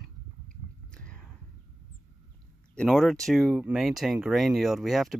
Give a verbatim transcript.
In order to maintain grain yield, we have to